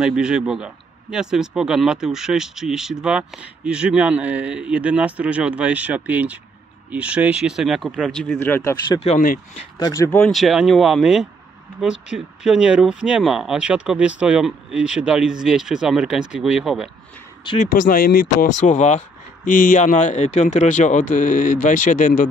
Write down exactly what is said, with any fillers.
najbliżej Boga. Ja jestem z Pogan, Mateusz sześć, trzydzieści dwa i Rzymian jedenasty, rozdział dwadzieścia pięć i sześć. Jestem jako prawdziwy Izraelita wszczepiony. Także bądźcie aniołami, bo pionierów nie ma, a świadkowie stoją i się dali zwieść przez amerykańskiego Jehowę. Czyli poznajemy po słowach i Jana piąty rozdział od dwudziestego pierwszego do